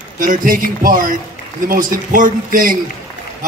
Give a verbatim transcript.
that are taking part in the most important thing